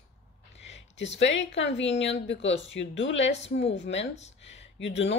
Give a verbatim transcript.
It is very convenient because you do less movements, you do not